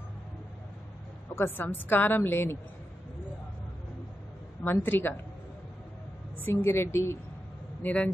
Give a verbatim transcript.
ఒక సంస్కారం లేని మంత్రి గారు సింగిరెడ్డి నిరంజన్